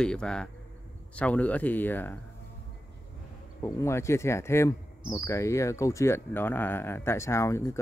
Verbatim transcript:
Và sau nữa thì cũng chia sẻ thêm một cái câu chuyện, đó là tại sao những cái